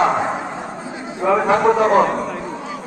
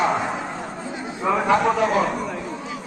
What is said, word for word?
থাকবো তখন।